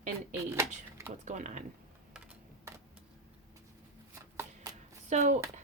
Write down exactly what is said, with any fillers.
and age. What's going on? So